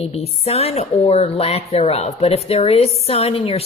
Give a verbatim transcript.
maybe sun or lack thereof. But if there is sun in your